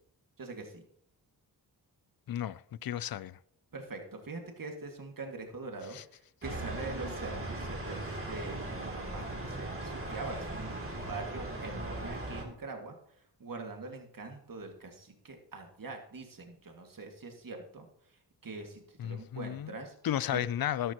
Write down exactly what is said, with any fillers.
Yo sé que sí. No, no quiero saber. Perfecto. Fíjate que este es un cangrejo dorado que sale del océano cerca de Panamá, hacia Sutiaba. Es un barrio enorme aquí en Caragua, guardando el encanto del cacique allá. Dicen, yo no sé si es cierto, que si tú te lo Ujú. encuentras, Tú no sabes eh, nada.